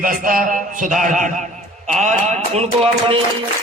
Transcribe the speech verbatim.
व्यवस्था सुधार दी। आज उनको अपनी